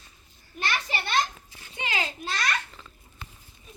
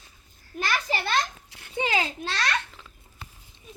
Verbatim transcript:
Na seven. Six. Na